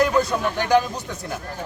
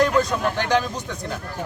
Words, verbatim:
বৈষম্য এটা আমি বুঝতেছি না।